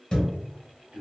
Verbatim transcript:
(no speech)